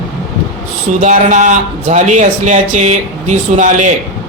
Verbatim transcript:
सुधारणा झाली असल्याचे दिसून आले.